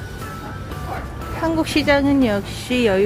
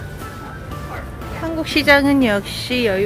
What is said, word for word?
한국 시장은 역시 여유